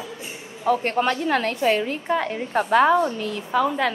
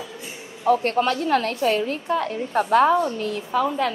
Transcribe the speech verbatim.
Okay, kwa majina naitwa Erika, Erika Bao, ni founder